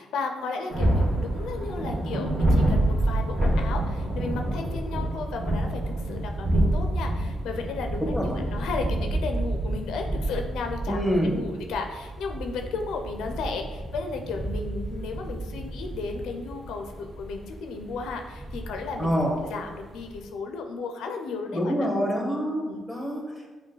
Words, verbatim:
Và có lẽ là kiểu mình đúng như là kiểu mình chỉ cần một vài bộ quần áo để mình mặc thay phiên nhau thôi, và quần áo phải thực sự là vào đến tốt nha. Bởi vậy nên là đúng là như bạn nói, hay là kiểu những cái đèn ngủ của mình nữa ấy, thực sự là nào mình chả có đèn ngủ gì cả, nhưng mà mình vẫn cứ mua vì nó rẻ. Vậy nên là kiểu mình, nếu mà mình suy nghĩ đến cái nhu cầu sử dụng của mình trước khi mình mua ha, thì có lẽ là mình Ờ. giảm được đi cái số lượng mua khá là nhiều luôn đấy Đúng bạn ạ. rồi đó, đó.